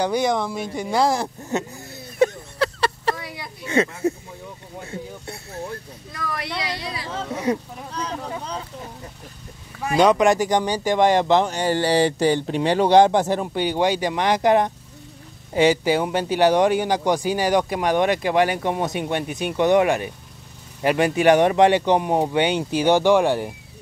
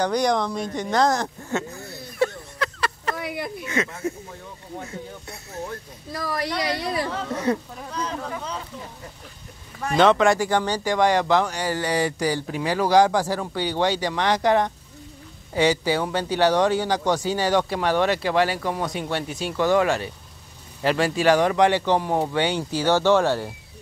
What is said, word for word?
Sabía, mami, sin nada. Oiga. Como yo, como yo llevo poco hoy. No, oye, oye. No, prácticamente vaya, va, el, este, el primer lugar va a ser un pirigüey de máscara, uh-huh. este, un ventilador y una cocina de dos quemadores que valen como cincuenta y cinco dólares. El ventilador vale como veintidós dólares.